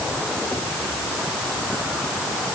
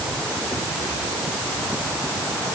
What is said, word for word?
(no speech)